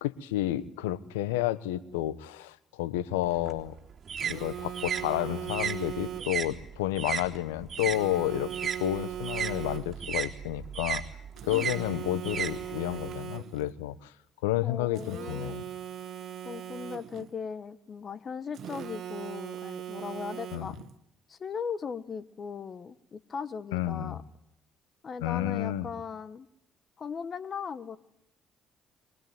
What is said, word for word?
그치. 그렇게 해야지 또 거기서 그걸 받고 자라는 사람들이 또 돈이 많아지면 또 이렇게 좋은 순환을 만들 수가 있으니까 결국에는 모두를 위한 거잖아. 그래서 그런 생각이 좀 드네. 어, 근데 되게 뭔가 현실적이고, 아니, 뭐라고 해야 될까? 음, 실용적이고, 이타적이다. 음, 아니, 나는 음. 약간 허무맹랑한 것